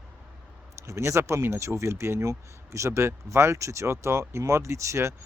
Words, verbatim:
żeby nie zapominać o uwielbieniu i żeby walczyć o to i modlić się,